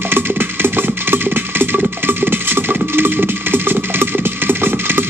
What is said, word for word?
(no speech)